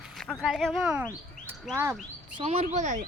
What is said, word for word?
అక్కడేమో వా సోమరిపోతుంది.